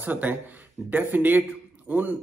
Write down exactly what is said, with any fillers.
हैं डेफिनेट उन